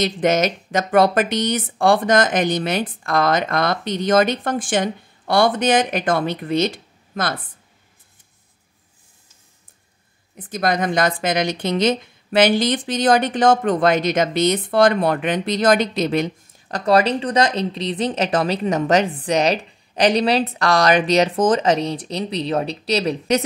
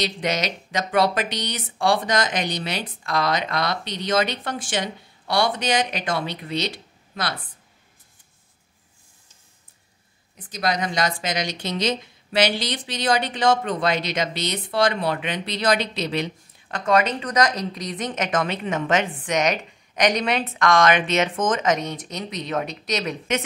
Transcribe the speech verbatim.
that the properties of the elements are a periodic function of their atomic weight mass. इसके बाद हम last para लिखेंगे. Mendeleev's periodic law provided a base for modern periodic table. According to the increasing atomic number Z, elements are therefore arranged in periodic table. This